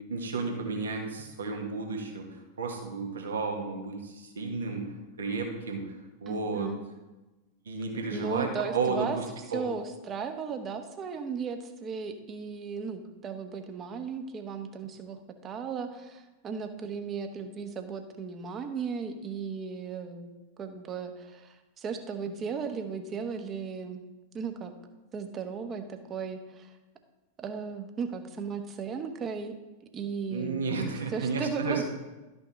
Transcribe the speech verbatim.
ничего не поменяется в своем будущем. Просто бы пожелал ему быть сильным, крепким, вот, Мгм. и не Ну, переживать то по есть поводу вас все пустяков. устраивало, да, в своем детстве? И, ну, когда вы были маленькие, вам там всего хватало, а, например, любви, заботы, внимания, и э, как бы все, что вы делали, вы делали, ну, как, со здоровой такой, э, ну, как, самооценкой, и Нет, все, что вы конечно вот же.